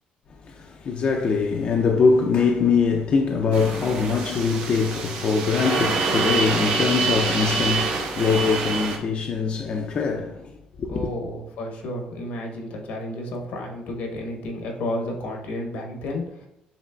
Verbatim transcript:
Exactly, and the book made me think about how much we take for granted today in terms of instant global communications and trade. Oh, for sure. Imagine the challenges of trying to get anything across the continent back then.